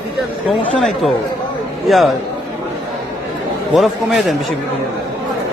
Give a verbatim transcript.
সমস্যা নাই তো, ইয়া বরফ কমিয়ে দেন বেশি।